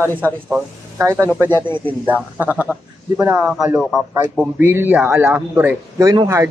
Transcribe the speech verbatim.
Sari-sari store, kahit ano pwede natin itinda. Di ba nakakaloka? Kahit bombilya, alambre, gawin mong hard